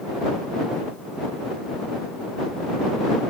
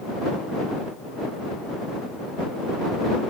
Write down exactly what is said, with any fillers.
(no speech)